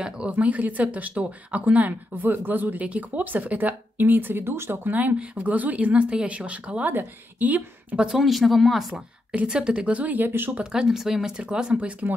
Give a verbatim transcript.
В моих рецептах, что окунаем в глазурь для кикпопсов, это имеется в виду, что окунаем в глазурь из настоящего шоколада и подсолнечного масла. Рецепт этой глазури я пишу под каждым своим мастер-классом по эскимо.